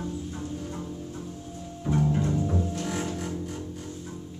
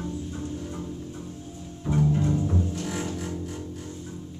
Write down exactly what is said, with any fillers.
(no speech)